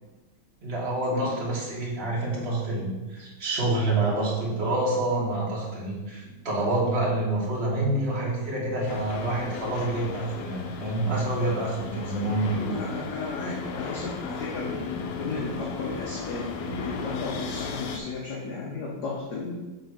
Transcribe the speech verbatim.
لا هو الضغط بس ايه، عارف انت، ضغط الشغل مع ضغط الدراسة مع ضغط الطلبات بقى اللي المفروضة مني وحاجات كتيرة كده، فالواحد خلاص بيجيب اخره يعني، فاهم، اخره جاب اخره كده زي ما هما بيقولوا. انا انا معاك، وانا اصلا تقريبا من ضمن اكبر الاسباب اللي بتدمر الصحه النفسيه بشكل عام هي الضغط